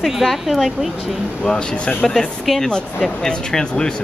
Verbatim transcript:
It's exactly like lychee. Well, she said, but the skin looks different. It's translucent.